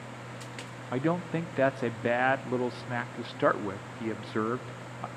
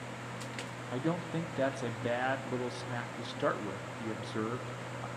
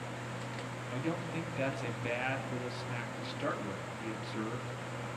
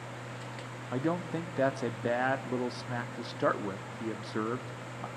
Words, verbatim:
I don't think that's a bad little snack to start with, he observed.